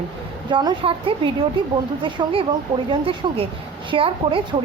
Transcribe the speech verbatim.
জনস্বার্থে ভিডিওটি বন্ধুদের সঙ্গে এবং পরিজনদের সঙ্গে শেয়ার করে ছড়িয়ে